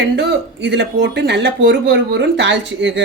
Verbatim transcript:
ரெண்டும் இதில் போட்டு நல்லா பொறு பொறு பொறுன்னு தாளிச்சு